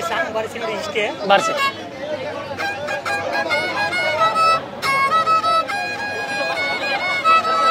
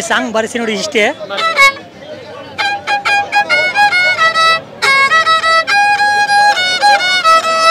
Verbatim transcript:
Song ಬರ್ಸಿ ನೋಡಿ ಇಷ್ಟೇ ಬರ್ಸಿ.